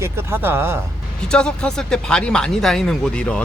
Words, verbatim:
깨끗하다. 뒷좌석 탔을 때 발이 많이 다니는 곳, 이런